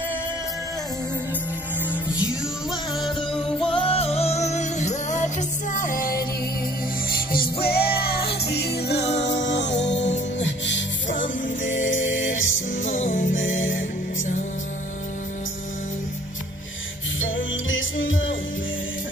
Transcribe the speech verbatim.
You are the one, right beside you is where I belong. From this moment on, from this moment